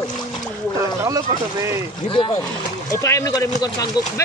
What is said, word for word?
Kalau pasal be. Video call. Opa, em ni kau, em ni kau sanggup.